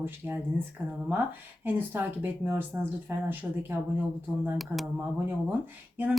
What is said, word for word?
Hoş geldiniz kanalıma. Henüz takip etmiyorsanız lütfen aşağıdaki abone ol butonundan kanalıma abone olun. Yanına